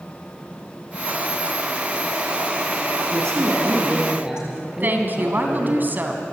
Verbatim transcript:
Thank you. I will do so.